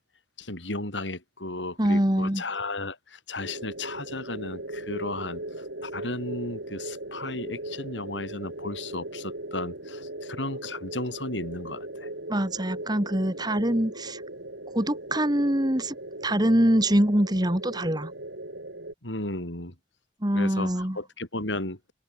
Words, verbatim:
좀 이용당했고 그리고 자 어. 자신을 찾아가는 그러한 다른 그 스파이 액션 영화에서는 볼 수 없었던 그런 감정선이 있는 것 같아. 맞아. 약간 그 다른 고독한 스 다른 주인공들이랑은 또 달라. 음. 그래서 음. 어떻게 보면